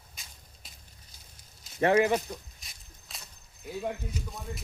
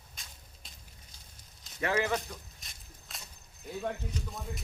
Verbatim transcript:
যাও এবার তো এইবার কিন্তু তোমাদের